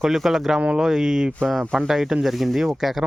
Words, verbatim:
కొల్లికొల్ల గ్రామంలో ఈ పంట వేయటం జరిగింది. ఒక ఎకరం